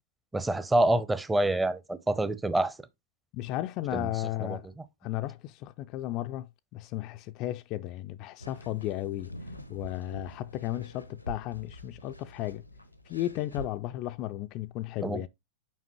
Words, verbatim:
بس احسها افضل شويه يعني، فالفتره دي بتبقى احسن. مش عارف، عشان السخنه انا برضه صح. انا رحت السخنة كذا مرة بس ما حسيتهاش كده، يعني بحسها فاضية قوي. وحتى كمان الشط بتاعها مش مش ألطف حاجة. في ايه تاني تبع البحر الأحمر ممكن يكون حلو يعني؟